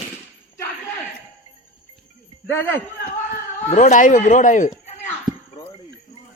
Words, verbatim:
bro dive bro dive